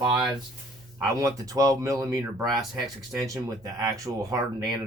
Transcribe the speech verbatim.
fives. I want the twelve millimeter brass hex extension with the actual hardened anodized